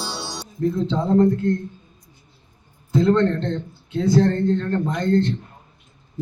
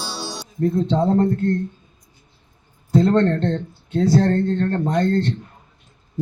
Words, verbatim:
మీకు చాలామందికి తెలియని అంటే కేసీఆర్ ఏం చేశాడంటే మాయ చేసి